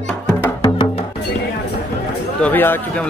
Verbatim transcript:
तो अभी आ चुके हम